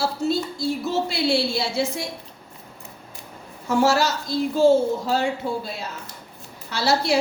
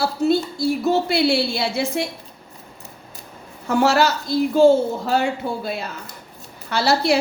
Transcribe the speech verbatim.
अपनी ईगो पे ले लिया, जैसे हमारा ईगो हर्ट हो गया, हालांकि